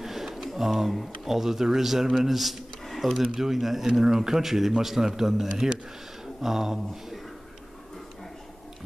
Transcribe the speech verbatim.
Um, although there is evidence of them doing that in their own country. They must not have done that here. Um,